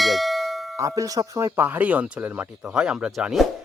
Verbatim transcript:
Apple সবসময় পাহাড়ি অঞ্চলের মাটিতে হয় আমরা জানি।